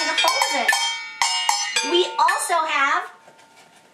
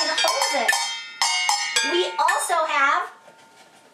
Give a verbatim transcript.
to hold it. We also have